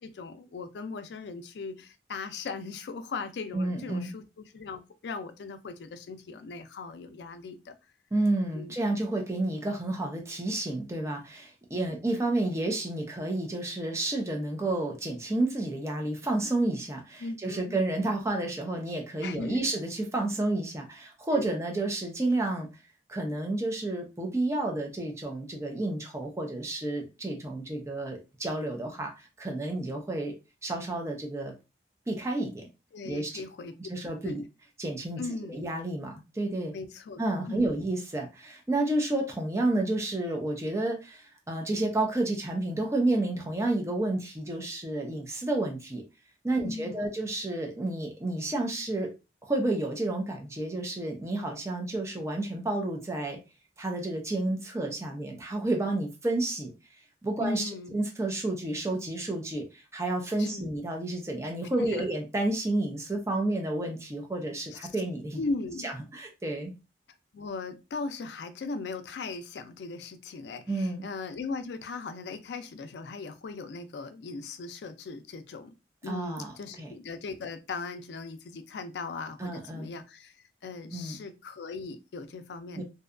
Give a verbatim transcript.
这种我跟陌生人去搭讪说话，这种这种嗯嗯。输出是让让我真的会觉得身体有内耗、有压力的。嗯，这嗯。样就会给你一个很好的提醒，对吧？也一方面也许你可以就是试着能够减轻自己的压力，放松一下，就是跟嗯嗯。人谈话的时候，你也可以有意识地去放松一下。或者呢，就是尽量可能就是不必要的这种这个应酬，或者是这种这个交流的话，可能你就会稍稍地这个避开一点，也对，可以许回避，就是说对。避减轻自己的嗯。压力嘛，对对。没错，嗯，很有嗯。意思。那就是说同样的就是我觉得，呃，这些高科技产品都会面临同样一个问题，就是隐私的问题。那你觉得嗯。就是你你像是会不会有这种感觉，就是你好像就是完全暴露在它的这个监测下面，它会帮你分析，不光是嗯。监测数据、收集数据，还要分析是。你到底是怎样，你会不会有点担心隐私方面的问题，或者是它对你的影嗯。响？对。我倒是还真的没有太想这个事情哎。嗯。呃，另外就是它好像在一开始的时候，它也会有那个隐私设置这种，嗯，啊，就是你 OK。的这个档案只能你自己看到啊，或者嗯嗯。怎么样，呃，是嗯。可以有这方面